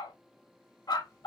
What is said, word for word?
(no speech)